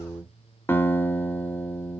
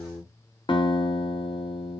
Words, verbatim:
(no speech)